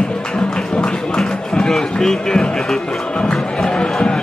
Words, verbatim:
ठीक है, एडिटर